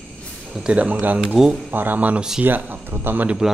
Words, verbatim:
tidak mengganggu para manusia, terutama di bulan